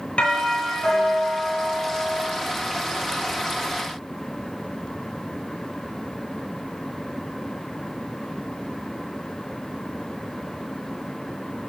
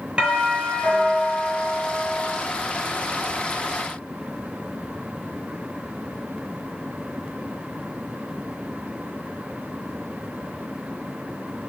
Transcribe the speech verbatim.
(no speech)